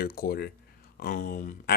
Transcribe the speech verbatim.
quarter. Um,